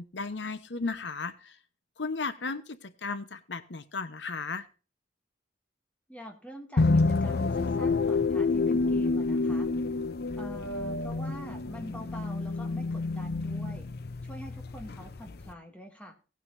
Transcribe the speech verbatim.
ได้ง่ายขึ้นนะคะ คุณอยากเริ่มกิจกรรมจากแบบไหนก่อนล่ะคะ อยากเริ่มจากกิจกรรมสั้นๆก่อนค่ะที่เป็นเกมอะนะคะเอ่อเพราะว่ามันเบาๆแล้วก็ไม่กดดันด้วยช่วยให้ทุกคนเขาผ่อนคลายด้วยค่ะ